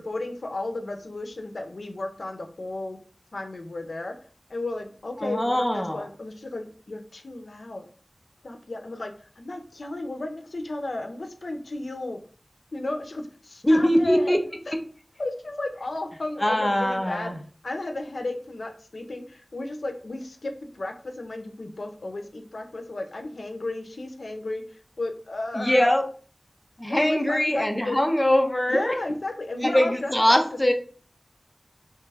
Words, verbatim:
voting for all the resolutions that we worked on the whole time we were there. And we're like, okay, oh. well, she's like, you're too loud. Stop yelling. I was like, I'm not yelling. We're right next to each other. I'm whispering to you. You know? She goes, stop it. She's like all hung over uh. really bad. I had a headache from not sleeping. We're just like, we skipped breakfast, and mind you, we both always eat breakfast. So like, I'm hangry, she's hangry. But, uh, yep. Hangry and hungover. Yeah, exactly. And I'm exhausted.